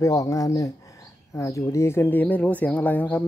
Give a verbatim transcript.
ไปออกงานเนี่ยอยู่ดีขึ้นดีไม่รู้เสียงอะไรนะครับ